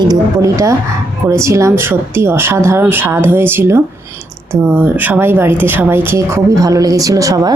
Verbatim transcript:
এই দুধ পুলিটা করেছিলাম, সত্যি অসাধারণ স্বাদ হয়েছিল। তো সবাই বাড়িতে সবাই খেয়ে খুবই ভালো লেগেছিল সবার।